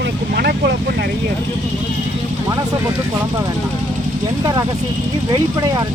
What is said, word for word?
எனக்கு மனக்குழப்பம் நிறைய இருக்குது. மனசை போட்டு குழம்ப வேண்டாம். எந்த ரகசியத்தையும் வெளிப்படையாக